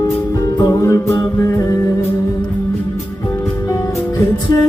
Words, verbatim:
오늘 밤에 그대